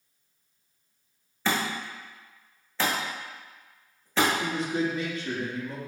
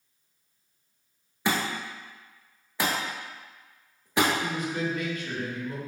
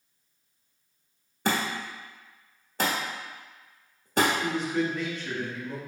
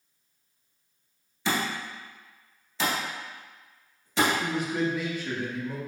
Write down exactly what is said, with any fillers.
He was good-natured and he